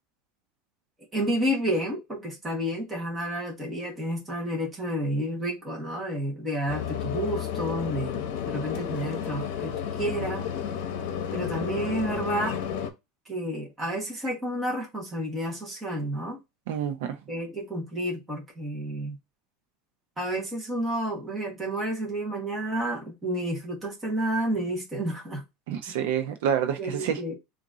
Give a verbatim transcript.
En vivir bien, porque está bien, te has ganado la lotería, tienes todo el derecho de vivir rico, ¿no? De, de darte tus gustos, de de repente tener el trabajo que tú quieras, pero también es verdad que a veces hay como una responsabilidad social, ¿no? Ujú. Que hay que cumplir porque a veces uno, oye, te mueres el día de mañana, ni disfrutaste nada, ni diste nada. Sí, la verdad es que sí.